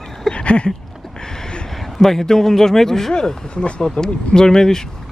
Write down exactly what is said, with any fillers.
Bem, então vamos aos médios. Vamos ver, não se nota muito. Vamos aos médios.